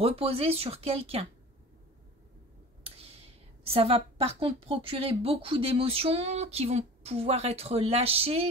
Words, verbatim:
reposer sur quelqu'un. Ça va par contre procurer beaucoup d'émotions qui vont pouvoir être lâchées